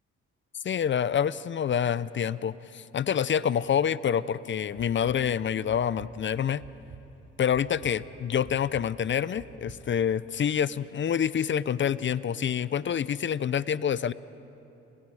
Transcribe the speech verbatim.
Sí, la- a veces no da el tiempo. Antes lo hacía como hobby, pero porque mi madre me ayudaba a mantenerme. Pero ahorita que yo tengo que mantenerme, este, sí, es muy difícil encontrar el tiempo. Si encuentro difícil encontrar el tiempo de salir.